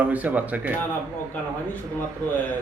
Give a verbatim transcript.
হয়েছে বাচ্চাকে? না না অজ্ঞান হয়নি, শুধুমাত্র